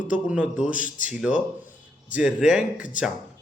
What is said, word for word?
গুরুত্বপূর্ণ দোষ ছিল যে র্যাঙ্ক জাম্প,